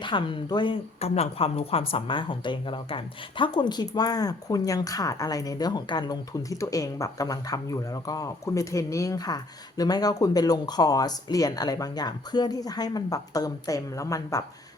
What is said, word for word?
ทำด้วยกำลังความรู้ความสามารถของตัวเองก็แล้วกันถ้าคุณคิดว่าคุณยังขาดอะไรในเรื่องของการลงทุนที่ตัวเองแบบกำลังทำอยู่แล้วแล้วก็คุณไปเทรนนิ่งค่ะหรือไม่ก็คุณไปลงคอร์สเรียนอะไรบางอย่างเพื่อที่จะให้มันแบบเติมเต็มแล้วมันแบบ